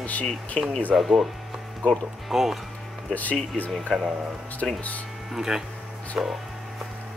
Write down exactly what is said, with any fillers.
She, king is a gold, gold. Gold. The C is in kind of strings. Okay. So